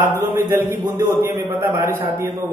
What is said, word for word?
बादलों में जल की बूंदे होती है, हमें पता बारिश आती है तो